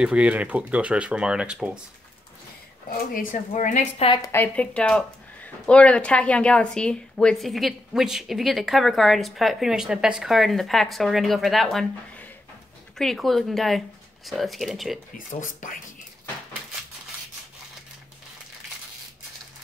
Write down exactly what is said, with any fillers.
if we get any ghost rares from our next pulls. Okay, so for our next pack, I picked out Lord of the Tachyon Galaxy, which if you get which if you get the cover card is pretty much the best card in the pack. So we're gonna go for that one. Pretty cool looking guy. So let's get into it. He's so spiky.